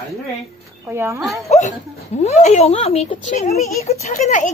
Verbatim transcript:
Ano eh? Kaya nga. Oh! Ayaw nga, umiikot siya. Umiikot sa akin na.